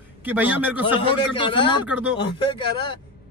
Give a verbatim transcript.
कि भैया मेरे को सपोर्ट कर दो, सपोर्ट कर दो। कह रहा